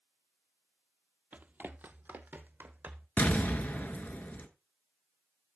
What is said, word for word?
(no speech)